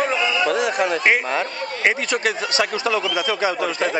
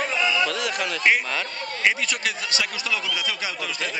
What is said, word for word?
¿Puede dejar de filmar? He, he dicho que saque usted la documentación que ha usted.